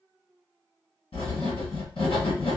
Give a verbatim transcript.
(no speech)